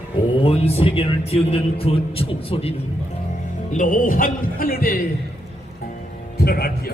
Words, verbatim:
온 세계를 뒤흔든 그 총소리는 노한 하늘의 별 아니야.